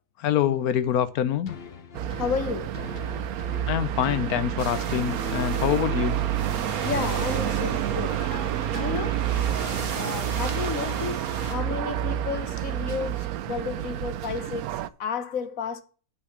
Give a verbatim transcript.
Hello, very good afternoon. How are you? I am fine, thanks for asking. And how about you? Yeah, I'm also good. You know, uh, have you noticed how many people still use one two three four five six as their past